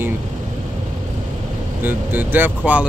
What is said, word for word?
The, the depth quality